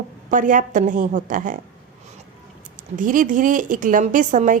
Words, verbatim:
पर्याप्त नहीं होता है। धीरे धीरे एक लंबे समय